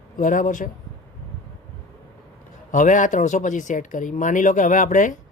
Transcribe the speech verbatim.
બરાબર છે. હવે આ ત્રણસો પચીસ સેટ કરી. માની લો કે હવે આપણે